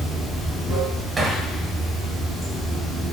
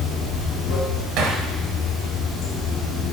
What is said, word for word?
(no speech)